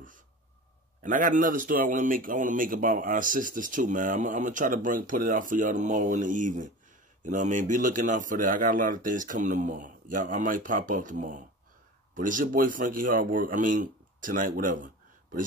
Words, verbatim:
And I got another story I want to make. I want to make about our sisters too, man. I'm, I'm gonna try to bring put it out for y'all tomorrow in the evening. You know what I mean? Be looking out for that. I got a lot of things coming tomorrow. Y'all, I might pop up tomorrow. But it's your boy Frankie Hardwork. I mean tonight, whatever.